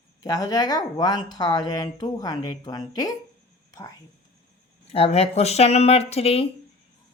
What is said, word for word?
क्या हो जाएगा, one thousand two hundred twenty five. अब है क्वेश्चन नंबर थ्री,